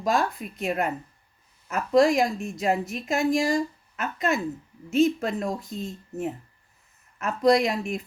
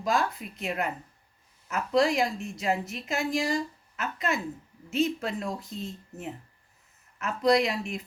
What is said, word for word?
ubah fikiran. Apa yang dijanjikannya akan dipenuhinya. Apa yang di